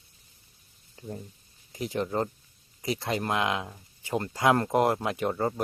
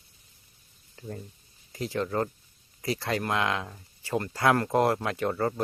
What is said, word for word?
เป็นที่จอดรถที่ใครมาชมถ้ำก็มาจอดรถ